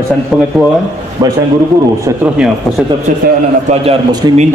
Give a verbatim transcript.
Barisan pengetuan, barisan guru-guru, seterusnya peserta-peserta anak-anak pelajar muslimin